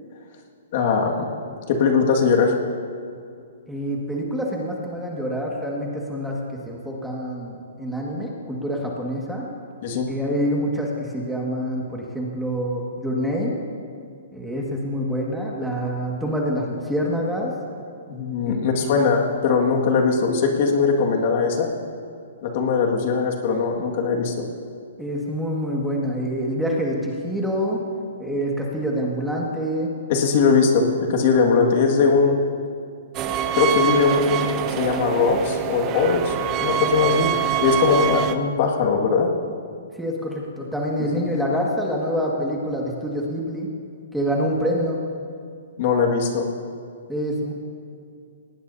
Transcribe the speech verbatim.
Ah, ¿qué película te hace llorar? Y películas animadas que me hagan llorar realmente son las que se enfocan en anime, cultura japonesa. Sí, Y sí. hay muchas que se llaman, por ejemplo, Your Name. eh, Esa es muy buena. La tumba de las luciérnagas. Mm, Me suena, pero nunca la he visto. Sé que es muy recomendada esa, La tumba de las luciérnagas, pero no, nunca la he visto. Es muy, muy buena. eh, El viaje de Chihiro. eh, El castillo de Ambulante. Ese sí lo he visto, El castillo de ambulante. Es de un, creo que es de un, se llama Ross o Holmes, una persona así, que es como un, pá- un pájaro, ¿verdad? Sí, es correcto. También Sí, El niño y sí. la garza, la nueva película de Estudios Ghibli, que ganó un premio. No la he visto. Es